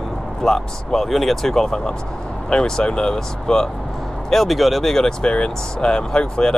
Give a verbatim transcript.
laps. Well, you only get two qualifying laps. I'm always so nervous, but it'll be good. It'll be a good experience. Um, hopefully I don't